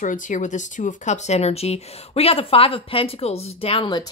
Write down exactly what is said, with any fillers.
here with this Two of Cups energy. We got the Five of Pentacles down on the